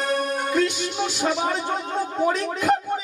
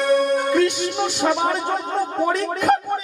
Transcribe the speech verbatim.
কৃষ্ণ সেবার জন্য পরীক্ষা